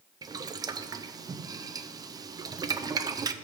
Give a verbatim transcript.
(no speech)